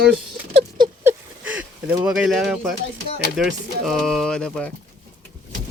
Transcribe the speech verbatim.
Ano ba kailangan pa? Headers o ano pa?